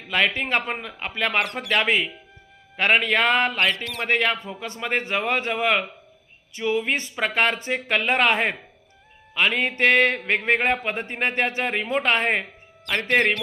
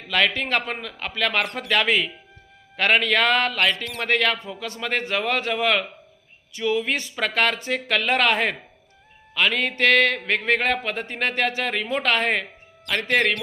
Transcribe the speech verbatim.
lighting आपण आपल्या मार्फत द्यावी, कारण या लाइटिंगमध्ये या फोकसमध्ये जवळजवळ चोवीस प्रकारचे कलर आहेत आणि ते वेगवेगळ्या पद्धतीने त्याचं रिमोट आहे आणि ते रिमोट